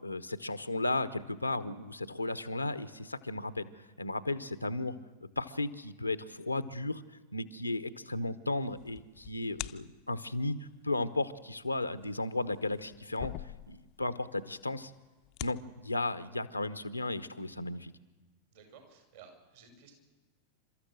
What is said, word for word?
heu, cette chanson-là quelque part ou ou cette relation-là et c'est ça qu'elle me rappelle. Elle me rappelle cet amour, heu, parfait qui peut être froid, dur, mais qui est extrêmement tendre et qui est, heu, infini, peu importe qu'il soit à des endroits de la galaxie différents, peu importe la distance. Non, il y a il y a quand même ce lien et je trouvais ça magnifique. D'accord et alors j'ai une ques